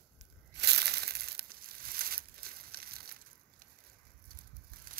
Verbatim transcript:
(no speech)